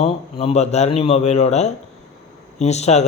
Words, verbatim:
நம்ம தரணி மொபைலோட இன்ஸ்டாகிராம்